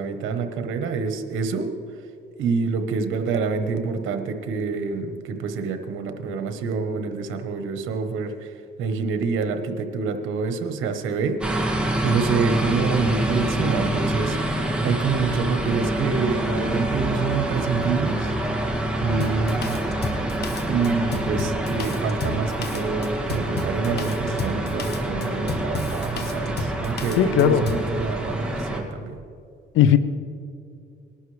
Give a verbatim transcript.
la mitad de la carrera es eso y lo que es verdaderamente importante que, que pues sería como la programación, el desarrollo de software, la ingeniería, la arquitectura, todo eso, o sea, se ve, no se ve como una universidad, entonces hay como muchas materias que realmente no son representativas y pues falta más que todo que preparar a la universidad. Sí, claro. Y